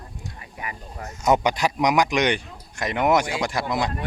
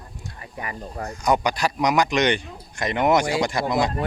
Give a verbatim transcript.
อาจารย์บอกว่าเอาประทัดมามัดเลยไข่น้อจะเอาประทัดมามัด